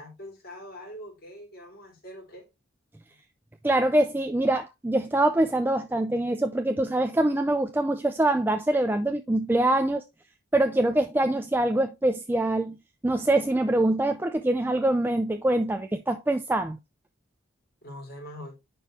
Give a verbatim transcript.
¿Has pensado algo? ¿Qué? ¿Qué vamos a hacer o qué? Claro que sí. Mira, yo estaba pensando bastante en eso porque tú sabes que a mí no me gusta mucho eso de andar celebrando mi cumpleaños, pero quiero que este año sea algo especial. No sé, si me preguntas es porque tienes algo en mente. Cuéntame, ¿qué estás pensando? No sé más hoy.